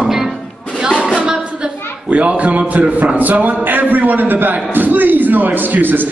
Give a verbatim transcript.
We all come up to the front. We all come up to the front. So I want everyone in the back, please no excuses.